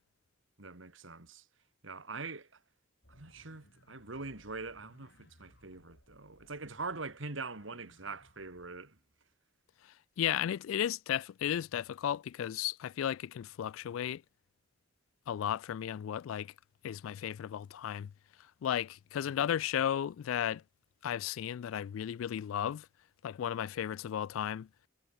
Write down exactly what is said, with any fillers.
That makes sense. Yeah, I I'm not sure if I really enjoyed it. I don't know if it's my favorite though. It's like it's hard to like pin down one exact favorite. Yeah, and it it is def it is difficult because I feel like it can fluctuate a lot for me on what like is my favorite of all time. Like, because another show that I've seen that I really, really love, like one of my favorites of all time.